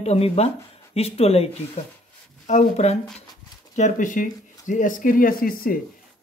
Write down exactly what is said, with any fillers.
Amoeba histolytica. आ उपरांत त्यार पछी जे एस्केरियासिस छे